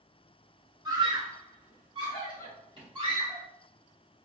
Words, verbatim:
(no speech)